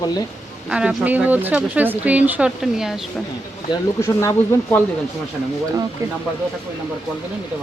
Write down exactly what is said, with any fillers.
করলে আর আপনি হচ্ছে অবশ্যই স্ক্রিনশটটা নিয়ে আসবেন। যারা লোকেশন না বুঝবেন কল দিবেন, সমস্যা নেই। মোবাইল নাম্বার দেওয়া থাকবে, ওই নাম্বার কল দিলেন।